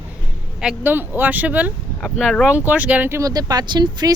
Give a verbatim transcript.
একদম ওয়াশেবল, আপনার রং কস গ্যারান্টির মধ্যে পাচ্ছেন, ফ্রি